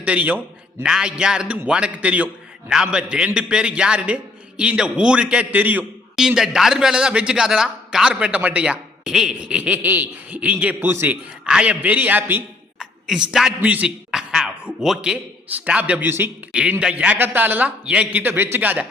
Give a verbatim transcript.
தெரியும், நான் யாருன்னு உனக்கு தெரியும். நாம ரெண்டு பேரும் யாருன்னு இந்த ஊருக்கே தெரியும். இந்த டர்வேலை தான் வச்சுக்காதடா கார்பேட்டை மட்டும். இங்கே பூசு. I am very happy. Start music. Okay, stop the music. இந்த ஏகத்தாலலாம் என் கிட்ட வச்சுக்காத.